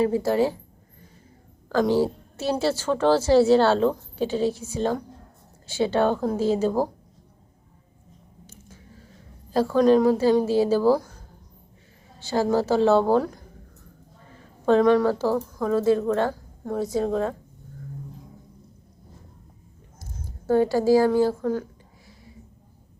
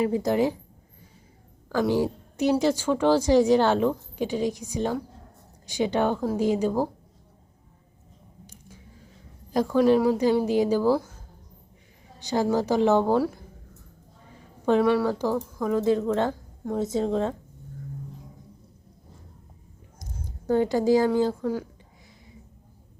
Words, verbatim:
এর ভিতরে আমি তিনটে ছোট সাইজের আলু কেটে রেখেছিলাম, সেটা এখন দিয়ে দেব। এখন এর মধ্যে আমি দিয়ে দেব স্বাদ মতো লবণ, পরিমাণ মতো হলুদের গুঁড়া, মরিচের গুঁড়া। তো এটা দিয়ে আমি এখন